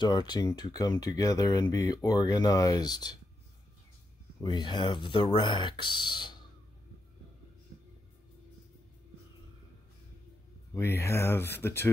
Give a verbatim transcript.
starting to come together and be organized. We have the racks. We have the two